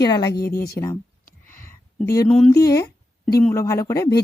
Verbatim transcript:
চেরা লাগিয়ে দিয়েছিলাম। দিয়ে নুন দিয়ে ডিমগুলো ভালো করে ভেজে